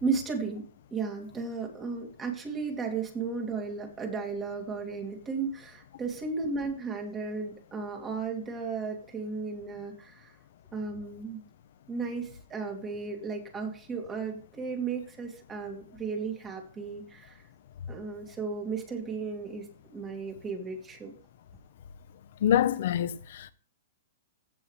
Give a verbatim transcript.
mister Bean. Yeah, the uh, actually there is no dialogue, a dialogue or anything. The single man handled uh, all the thing in a um, nice uh, way. Like a hu- uh, they makes us um, really happy. Uh, so mister Bean is my favorite show. That's nice.